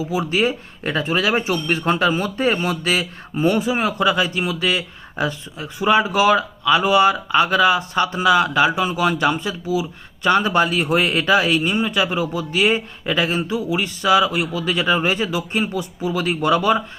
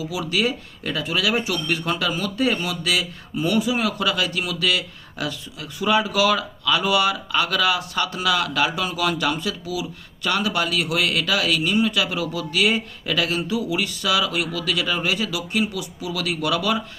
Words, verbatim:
উপর দিয়ে এটা চলে যাবে চব্বিশ ঘন্টার মধ্যে। এর মধ্যে মৌসুমী অক্ষরেখা ইতিমধ্যে সুরাটগড়, আলোয়ার, আগ্রা, সাতনা, ডালটনগঞ্জ, জামশেদপুর, চাঁদবালি হয়ে এটা এই নিম্নচাপের ওপর দিয়ে এটা কিন্তু উড়িষ্যার ওই উপর দিয়ে যেটা রয়েছে দক্ষিণ পূর্ব দিক বরাবর